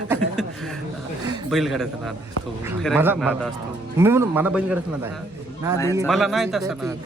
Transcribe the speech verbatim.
बैलगाड्याचा नाद असतो, फिरायचा नाद असतो. मी म्हणून मला बैलगाड्याचा नाद आहे. मला नाही तसा नाद.